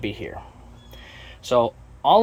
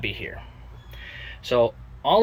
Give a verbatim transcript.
be here. So all